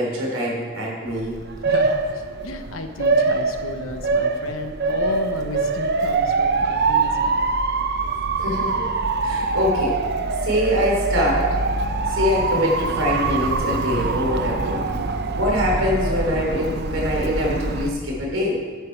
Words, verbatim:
lecture typed at me. I teach high schoolers, my friend. All my wisdom comes from cartoons now. Okay, say I start. Say I commit to five minutes a day or whatever. What happens when I when I inevitably skip a day?